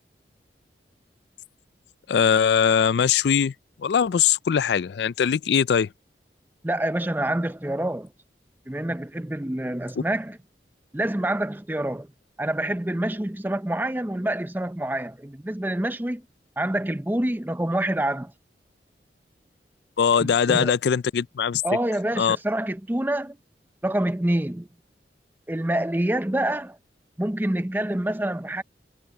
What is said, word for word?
آه مشوي، والله بص كل حاجة يعني، انت ليك ايه طيب؟ لا يا باشا، انا عندي اختيارات. بما انك بتحب ال- الاسماك، لازم يبقى عندك اختيارات. انا بحب المشوي في سمك معين والمقلي في سمك معين. بالنسبه للمشوي، عندك البوري رقم واحد عندي. اه ده ده ده كده انت جيت معاه في اه السكة. يا باشا، اه سمك التونه رقم اتنين. المقليات بقى، ممكن نتكلم مثلا في حاجه